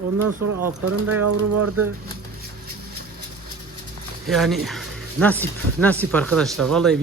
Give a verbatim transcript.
Ondan sonra altlarında yavru vardı. Yani nasip, nasip arkadaşlar. Vallahi